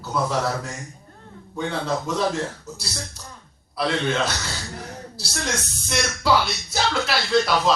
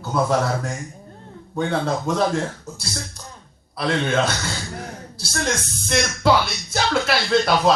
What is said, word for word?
Comment va l'armée? Tu sais, alléluia. Tu sais, les serpents, les diables, quand ils veulent t'avoir,